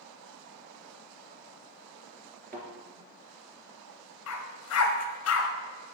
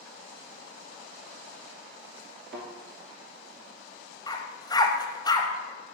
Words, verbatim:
(no speech)